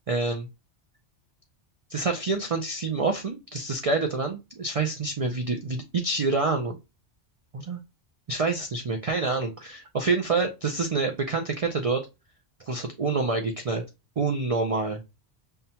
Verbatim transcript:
Ähm, das hat vierundzwanzig sieben offen. Das ist das Geile dran. Ich weiß nicht mehr, wie die, wie Ichirano. Oder? Ich weiß es nicht mehr. Keine Ahnung. Auf jeden Fall, das ist eine bekannte Kette dort. Bro, das hat unnormal geknallt. Unnormal.